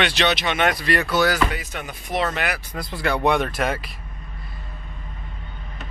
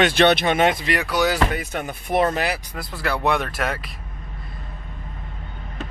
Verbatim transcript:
Let's judge how nice the vehicle is based on the floor mats. This one's got WeatherTech.